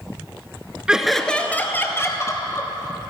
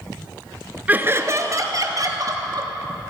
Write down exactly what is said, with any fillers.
(no speech)